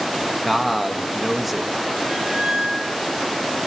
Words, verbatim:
God knows it.